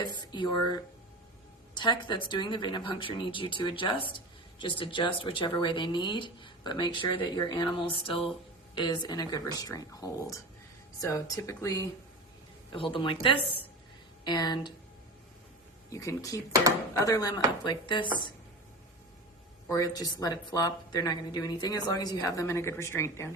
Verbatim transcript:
If your tech that's doing the venipuncture needs you to adjust, just adjust whichever way they need, but make sure that your animal still is in a good restraint hold. So typically you'll hold them like this, and you can keep the other limb up like this, or just let it flop. They're not going to do anything as long as you have them in a good restraint down